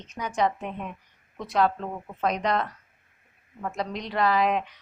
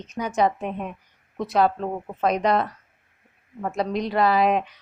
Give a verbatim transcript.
सीखना चाहते हैं, कुछ आप लोगों को फ़ायदा मतलब मिल रहा है